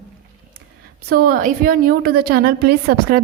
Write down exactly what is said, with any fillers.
So if you are new to the channel, please subscribe